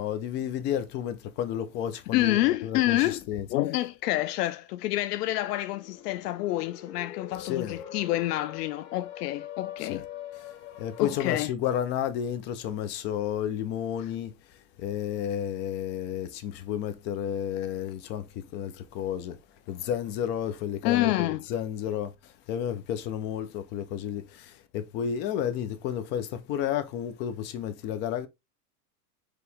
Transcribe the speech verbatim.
No, devi vedere tu mentre quando lo cuoci, quando Mm, la mm. consistenza. Ok, certo, che dipende pure da quale consistenza vuoi, insomma, è anche un fatto Sì, soggettivo, immagino. Ok, sì. ok, E poi ci ho messo il ok. guaranà dentro, ci ho messo i limoni, eh, ci, ci puoi mettere, c'ho anche altre cose, lo zenzero, fai le caramelle con lo Mm, zenzero, e a me piacciono molto quelle cose lì. E poi, eh, vabbè, niente, quando fai sta purea, comunque dopo ci metti la gara